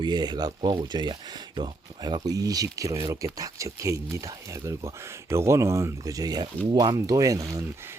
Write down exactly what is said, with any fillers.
위에 해갖고 그죠? 예, 요 해갖고 이십 킬로그램 이렇게 딱 적혀 있니다. 예, 그리고 요거는 그죠? 예, 우암도에는